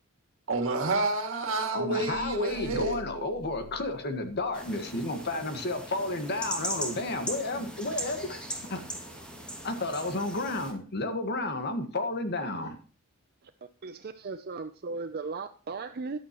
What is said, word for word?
On the highway, on the highway going over a cliff in the darkness. He's going to find himself falling down. I don't know, damn, where, where? I thought I was on ground, level ground. I'm falling down. It says, um, so is it darkness?